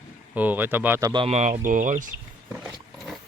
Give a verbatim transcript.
Okay, taba-taba mga kabukals.